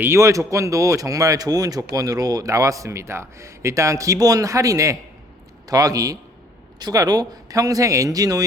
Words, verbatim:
이월 조건도 정말 좋은 조건으로 나왔습니다. 일단 기본 할인에 더하기 추가로 평생 엔진 오일